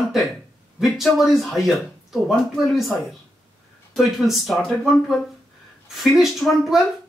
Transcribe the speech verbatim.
one ten, whichever is higher. So one twelve is higher. So it will start at one twelve. Finished one twelve,